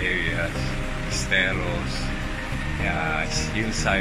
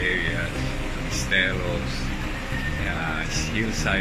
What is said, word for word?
areas, esteros, uh, hillside